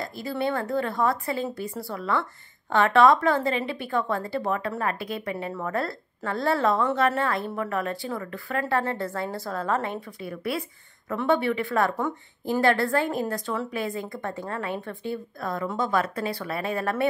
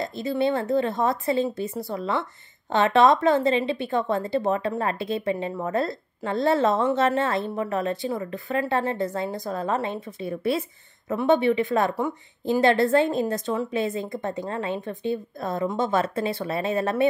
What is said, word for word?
இதுவுமே வந்து ஒரு ஹாட் செல்லிங் பீஸ்னு சொல்லலாம். டாப்பில் வந்து ரெண்டு பீகாக் வந்துட்டு பாட்டமில் அட்டிகை பெண்டன் மாடல், நல்ல லாங்கான ஐம்பொன் டாலர்ச்சின்னு ஒரு டிஃப்ரெண்ட்டான டிசைன்னு சொல்லலாம். நைன் ஃபிஃப்டி ருபீஸ், ரொம்ப பியூட்டிஃபுல்லாக இருக்கும். இந்த டிசைன் இந்த ஸ்டோன் பிளேசிங்க்கு பார்த்தீங்கன்னா நைன் ஃபிஃப்டி ரொம்ப வர்த்துனே சொல்லலாம். ஏன்னா இதெல்லாமே